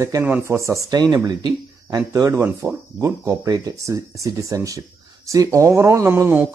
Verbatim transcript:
second one for sustainability, and third one for good corporate citizenship. See, overall, നമ്മൾ